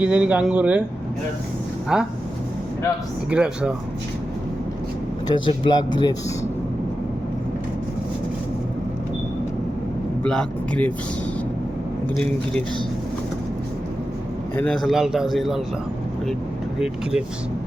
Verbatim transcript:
Ini kan anggur ya? Grapes. Hah? Grapes. Grapes, oh. That's a black grapes. Black grapes. Green grapes. And that's lalta, say lalta. Red, red grapes.